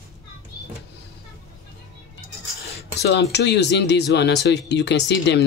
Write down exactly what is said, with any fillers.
So I'm too using this one, and so you can see them